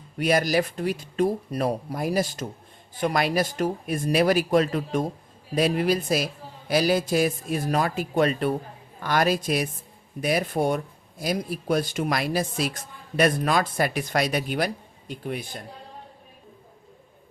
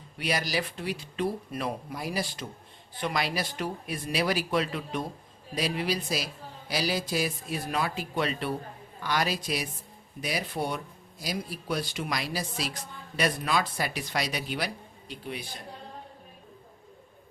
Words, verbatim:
we are left with two, no, minus two. So minus two is never equal to two. Then we will say L H S is not equal to R H S. Therefore, M equals to minus six does not satisfy the given equation.